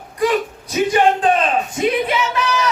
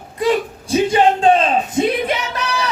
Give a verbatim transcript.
꼭 지지한다. 지지한다.